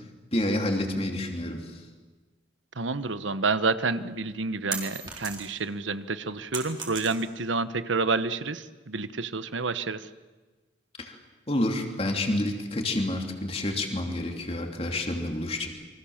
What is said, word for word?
Bir aya halletmeyi düşünüyorum. Tamamdır o zaman. Ben zaten bildiğin gibi hani kendi işlerim üzerinde çalışıyorum. Projem bittiği zaman tekrar haberleşiriz. Birlikte çalışmaya başlarız. Olur. Ben şimdilik kaçayım artık. Dışarı çıkmam gerekiyor. Arkadaşlarımla buluşacağım.